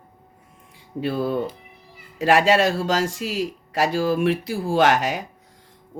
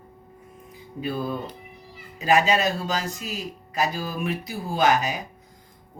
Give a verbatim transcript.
जो राजा रघुवंशी का जो मृत्यु हुआ है